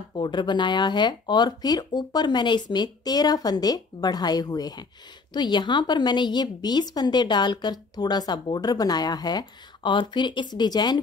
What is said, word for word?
Border बनाया है और फिर ऊपर मैंने इसमें तेरह फंदे बढ़ाए हुए हैं। तो यहाँ पर मैंने ये बीस फंदे डालकर थोड़ा सा बॉर्डर बनाया है और फिर इस डिजाइन